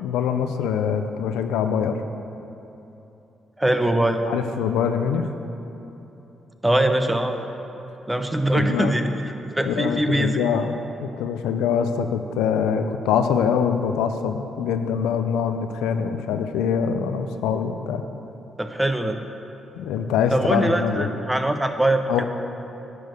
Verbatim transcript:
بره مصر آه، كنت بشجع باير. حلو باي. عارف بايرن ميونخ؟ اه يا باشا اه. لا مش للدرجة دي. في لا في كنت بيزك. بشجع كنت بشجعه يا اسطى. كنت آه، كنت عصبي أوي، بتعصب جدا بقى، بنقعد نتخانق ومش عارف ايه أنا وأصحابي وبتاع. طب حلو ده. أنت طب عايز قول لي تلعب بقى مين كده طيب؟ معلومات عن بايرن كده. أو